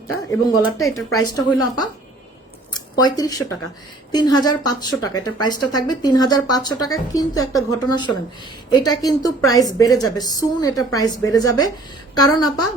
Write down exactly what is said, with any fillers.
এবং গলারটা, এটার প্রাইসটা হইলো আপা পঁয়ত্রিশশো টাকা, তিন হাজার পাঁচশো টাকা। এটার প্রাইসটা থাকবে তিন হাজার পাঁচশো টাকা। কিন্তু একটা ঘটনা শোনেন, এটা কিন্তু প্রাইস বেড়ে যাবে সুন, এটা প্রাইস বেড়ে যাবে। কারণ আপা